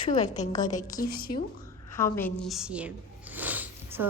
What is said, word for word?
three rectangle that gives you how many centimeters. So